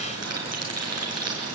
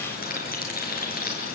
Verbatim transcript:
(no speech)